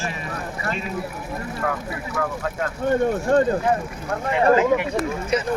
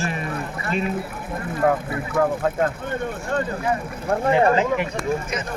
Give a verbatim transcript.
Cleaning. Bakit ba ka?